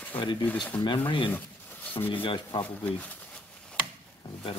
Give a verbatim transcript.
try to do this from memory, and some of you guys probably have a better